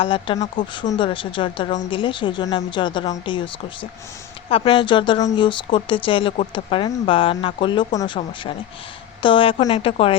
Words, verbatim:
কালারটা না খুব সুন্দর আসে জর্দা রং দিলে, সেই জন্য আমি জর্দা রংটা ইউজ করছি। আপনারা জর্দা রং ইউজ করতে চাইলে করতে পারেন বা না করলেও কোনো সমস্যা নেই। তো এখন একটা কড়াই